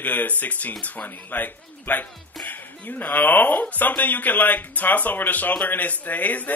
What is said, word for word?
good sixteen twenty. Like, like, you know, something you can like toss over the shoulder and it stays there.